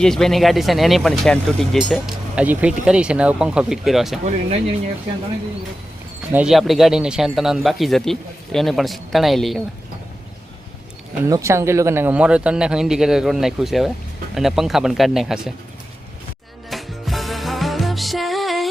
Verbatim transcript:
પિયુષભાઈની ગાડી છે ને એની પણ ચેન તૂટી ગઈ છે, હજી ફિટ કરી છે ને હવે પંખો ફિટ કર્યો છે. ને હજી આપણી ગાડીની ચેન તણાવવાની બાકી જ હતી તો એને પણ તણાઈ લઈએ હવે. નુકસાન કેટલું કરી નાખ્યું, મોરો તણ નાખ્યું, ઇન્ડિકેટર રોડ નાખ્યું છે હવે, અને પંખા પણ કાઢી નાખ્યા છે.